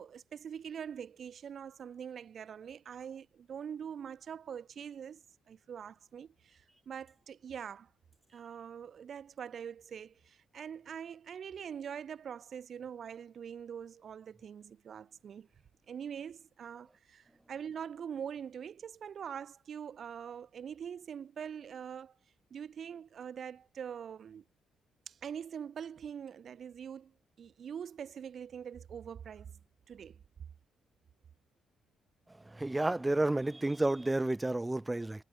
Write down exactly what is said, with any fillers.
specifically on vacation or something like that only. I don't do much of purchases, if you ask me. But yeah, uh, that's what I would say. And I, I really enjoy the process, you know, while doing those all the things, if you ask me. Anyways, uh, I will not go more into it. Just want to ask you uh, anything simple. Uh, do you think uh, that um, any simple thing that is you you specifically think that is overpriced today? Yeah, there are many things out there which are overpriced.